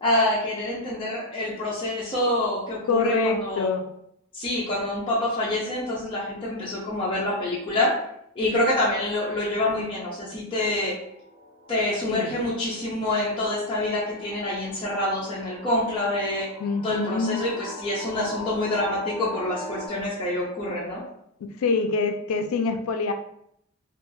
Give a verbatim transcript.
a querer entender el proceso que ocurre cuando, Correcto. sí, cuando un papa fallece, entonces la gente empezó como a ver la película y creo que también lo, lo lleva muy bien, o sea, sí te, te sumerge Sí. muchísimo en toda esta vida que tienen ahí encerrados en el cónclave, todo el proceso y Ujú. pues sí es un asunto muy dramático por las cuestiones que ahí ocurren, ¿no? Sí, que, que sin expoliar.